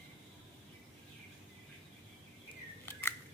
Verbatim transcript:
(no speech)